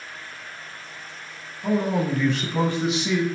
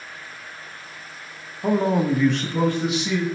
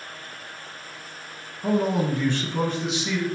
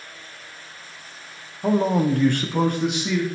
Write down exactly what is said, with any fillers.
How long do you suppose this sea